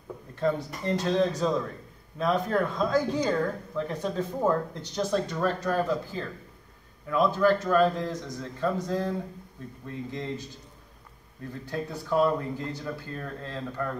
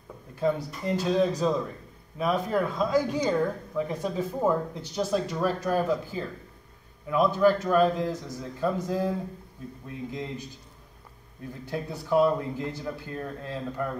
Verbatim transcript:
It comes into the auxiliary. Now if you're in high gear, like I said before, it's just like direct drive up here. And all direct drive is, is it comes in, we, we engaged, we would take this collar, we engage it up here, and the power goes